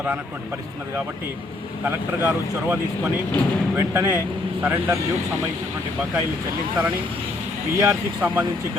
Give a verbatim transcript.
రానటువంటి పరిస్థితి ఉన్నది కాబట్టి కలెక్టర్ గారు చొరవ తీసుకొని వెంటనే సరెండర్ డ్యూకి సంబంధించినటువంటి బకాయిలు చెల్లించాలని, పీఆర్సీకి సంబంధించి